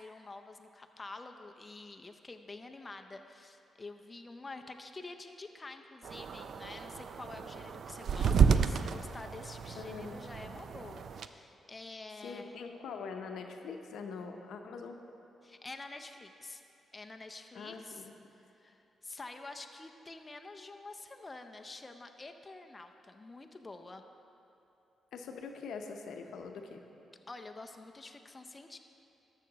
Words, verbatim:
saíram novas no catálogo e eu fiquei bem animada. Eu vi uma até que queria te indicar, inclusive, né? Não sei qual é o gênero que você gosta, mas se gostar desse tipo de gênero já é uma boa. É... Sim, em qual? É na Netflix? É no Amazon? É na Netflix. É na Netflix. Ah, saiu, acho que tem menos de uma semana. Chama Eternauta. Muito boa. É sobre o que essa série? Falou do quê? Olha, eu gosto muito de ficção científica.